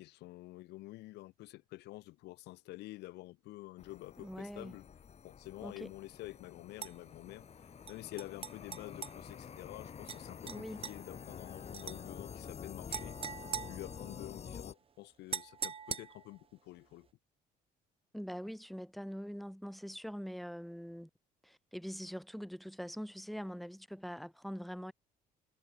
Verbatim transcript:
Ils sont ils ont eu un peu cette préférence de pouvoir s'installer et d'avoir un peu un job à peu près Ouais. stable, forcément et ils OK. m'ont laissé avec ma grand-mère et ma grand-mère, même si elle avait un peu des bases de français et cetera, je pense que c'est un peu Oui. compliqué d'apprendre à un enfant d'un ou deux ans qui sait à peine marcher, lui apprendre deux langues différentes. Je pense que ça fait peut-être un peu beaucoup pour lui, pour le coup. Bah oui, tu m'étonnes, oui, oui, non, non, c'est sûr, mais hem et puis c'est surtout que de toute façon, tu sais, à mon avis, tu peux pas apprendre vraiment